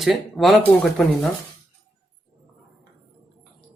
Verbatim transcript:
சரி வாழைப்பூவும் கட் பண்ணிடலாம்.